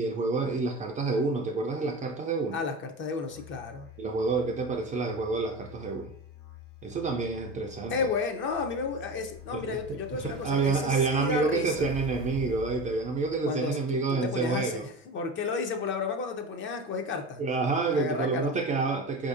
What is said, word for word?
el juego y las cartas de uno, ¿te acuerdas de las cartas de uno? Ah, las cartas de uno, sí, claro. ¿Y los juegos, qué te parece el juego de las cartas de uno? Eso también es interesante. Eh, bueno, no, a mí me gusta. Es, no, mira, yo, yo te voy a decir una cosa. Había, habían amigos que se hacían enemigos, ¿viste? Habían amigos que se hacían enemigos en ese juego. ¿Por qué lo dices? Por la broma cuando te ponías a coger cartas. Ajá, que por lo menos te quedaba, te quedaba